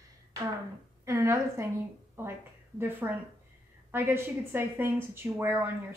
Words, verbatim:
Um, and another thing, you like different, I guess you could say, things that you wear on your